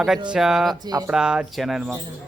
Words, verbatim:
સ્વાગત છે આપણા ચેનલમાં.